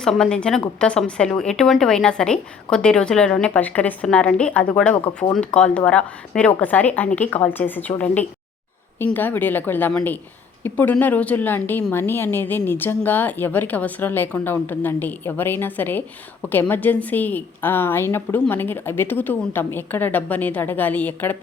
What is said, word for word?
సంబంధించిన గుప్త సమస్యలు ఎటువంటివైనా సరే కొద్ది రోజులలోనే పరిష్కరిస్తున్నారండి. అది కూడా ఒక ఫోన్ కాల్ ద్వారా. మీరు ఒకసారి ఆయనకి కాల్ చేసి చూడండి. ఇంకా వీడియోలోకి వెళ్దామండి. ఇప్పుడున్న రోజుల్లో అండి మనీ అనేది నిజంగా ఎవరికి అవసరం లేకుండా ఉంటుందండి. ఎవరైనా సరే ఒక ఎమర్జెన్సీ అయినప్పుడు మనకి వెతుకుతూ ఉంటాం, ఎక్కడ డబ్బు అనేది అడగాలి, ఎక్కడ